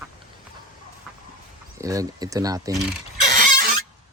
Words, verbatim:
ito natin